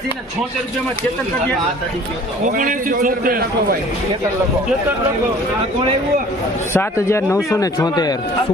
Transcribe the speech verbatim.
છોતેર રૂપિયામાં ચેતન સાત હજાર નવસો ને છોતેર